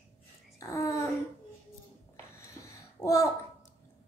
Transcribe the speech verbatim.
Um, well,